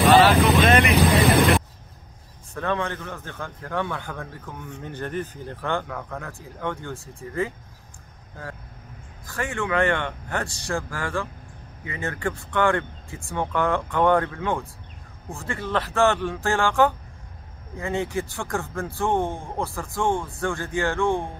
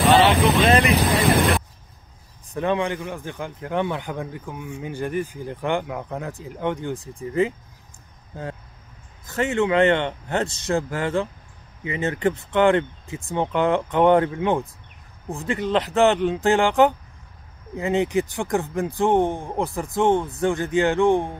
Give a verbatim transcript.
أراكم غالي. السلام عليكم الأصدقاء الكرام، مرحبا بكم من جديد في لقاء مع قناة الأوديو سي تي في. تخيلوا معايا هذا الشاب هذا يعني ركب في قارب كيتسموا قوارب الموت، وفي ديك اللحظة الانطلاقة يعني كيتفكر في بنته وأسرته والزوجة ديالو